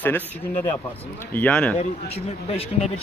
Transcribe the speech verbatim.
İki günde de yaparsın. Yani. Her iki beş günde bir